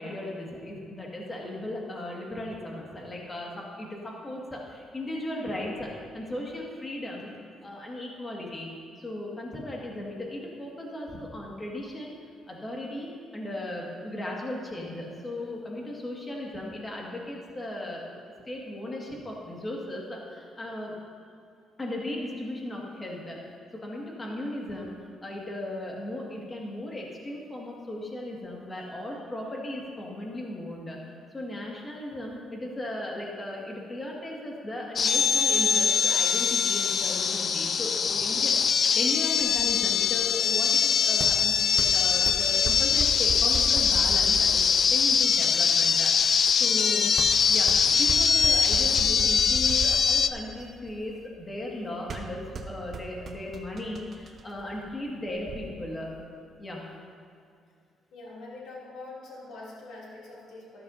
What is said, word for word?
ideologies is that is uh, liberal, uh, liberalism. So, like uh, sup- it supports uh, individual rights uh, and social freedom uh, and equality. So conservatism it, it focuses on tradition, authority, and uh, gradual change. So coming to socialism, it advocates the state ownership of resources. Uh, and the redistribution of health. So coming to communism, uh, it uh, more it can more extreme form of socialism where all property is commonly owned. So nationalism, it is a like uh, it prioritizes the national interest, identity, and sovereignty. So India, environmentalism, it uh, what it uh, em- like uh, it uh, emphasizes the ecological balance and sustainable development. So yeah, these are the ideas which include how countries create their law and uh, their, their money uh, and treat their people. Uh, yeah. Yeah, when we talk about some positive aspects of these